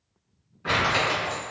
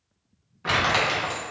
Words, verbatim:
(no speech)